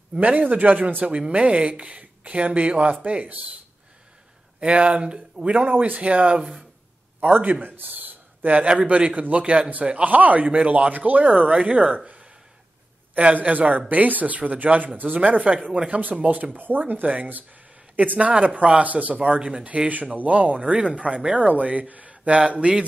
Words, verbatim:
Many of the judgments that we make can be off base. And we don't always have arguments that everybody could look at and say, aha, you made a logical error right here, as, as our basis for the judgments. As a matter of fact, when it comes to most important things, it's not a process of argumentation alone, or even primarily, that leads